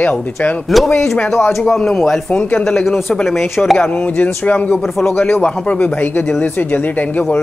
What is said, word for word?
लो भाई मैं तो आ चुका हूँ अपने मोबाइल फोन के अंदर, लेकिन उससे पहले मेक श्योर कि आपने मुझे इंस्टाग्राम के ऊपर फॉलो कर लियो, वहां पर भी भाई के जल्दी से जल्दी टेन के फॉलो